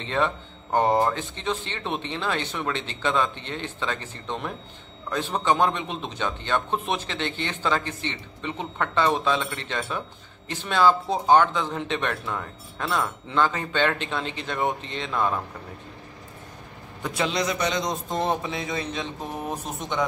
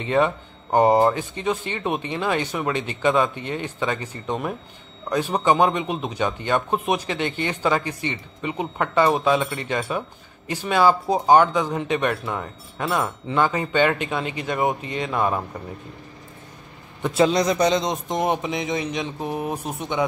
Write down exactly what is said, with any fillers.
गया। और इसकी जो सीट होती है ना, इसमें बड़ी दिक्कत आती है इस तरह की सीटों में, इसमें कमर बिल्कुल दुख जाती है। आप खुद सोच के देखिए, इस तरह की सीट बिल्कुल फट्टा होता है लकड़ी जैसा, इसमें आपको आठ दस घंटे बैठना है है ना, ना कहीं पैर टिकाने की जगह होती है ना आराम करने की। तो चलने से पहले दोस्तों अपने जो इंजन को सुसु करा